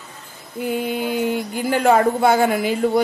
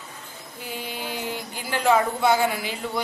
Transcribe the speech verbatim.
ఈ గిన్నెలో అడుగు బాగాన నీళ్లు